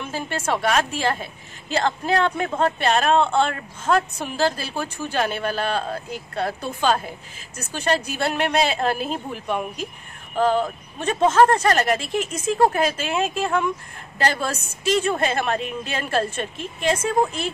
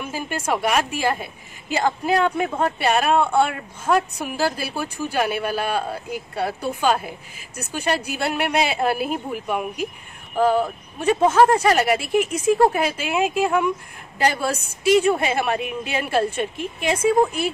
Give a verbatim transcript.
जन्मदिन पे सौगात दिया है, ये अपने आप में बहुत प्यारा और बहुत सुंदर, दिल को छू जाने वाला एक तोहफा है जिसको शायद जीवन में मैं नहीं भूल पाऊंगी। मुझे बहुत अच्छा लगा। देखिए, इसी को कहते हैं कि हम डाइवर्सिटी जो है हमारी इंडियन कल्चर की, कैसे वो एक